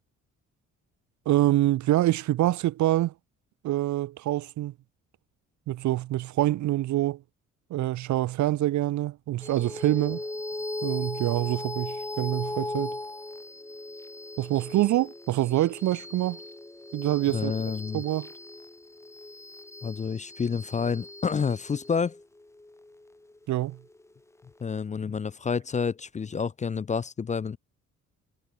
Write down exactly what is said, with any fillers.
Ähm, ja, ich spiele Basketball äh, draußen mit so mit Freunden und so. Äh, schaue Fernseher gerne und also Filme. Und ja, so verbringe ich gerne meine Freizeit. Was machst du so? Was hast du heute zum Beispiel gemacht? Wie, wie hast du deine Freizeit Ähm, verbracht? also ich spiele im Verein Fußball, Ja. ähm, und in meiner Freizeit spiele ich auch gerne Basketball mit.